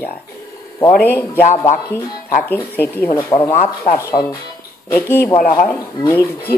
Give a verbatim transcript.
যায়। পরে যা বাকি থাকে সেটি হলো পরমাত্মার স্বরূপ। একেই বলা হয় নির্জীব